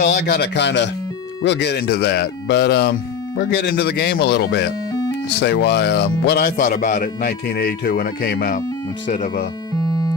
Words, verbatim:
Well, I gotta kind of, we'll get into that, but um, we'll get into the game a little bit. Say why, uh, what I thought about it in nineteen eighty-two when it came out instead of a